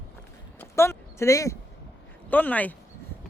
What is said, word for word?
ต้นชนิดต้นอะไร